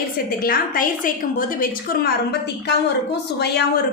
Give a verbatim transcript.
தயிர் சேர்த்துக்கலாம். தயிர் சேர்க்கும் போது வெஜ் குருமா ரொம்ப திக்காகவும் இருக்கும், சுவையாகவும் இருக்கும்.